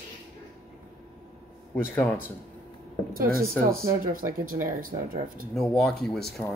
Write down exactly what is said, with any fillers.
Wisconsin. So it's just called Snowdrift, like a generic Snowdrift. Milwaukee, Wisconsin.